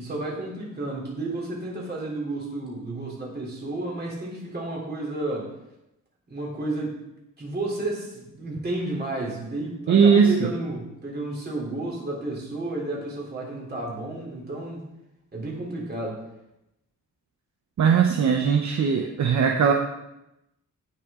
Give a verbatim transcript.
Só vai complicando, que daí você tenta fazer do gosto, do gosto da pessoa, mas tem que ficar uma coisa, uma coisa que você entende mais, daí acaba pegando, pegando o seu gosto da pessoa, e daí a pessoa falar que não tá bom, então é bem complicado. Mas assim, a gente, é aquela